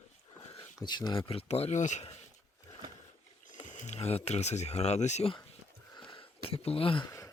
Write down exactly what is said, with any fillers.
Починаю підпарювати. тридцять градусів тепла.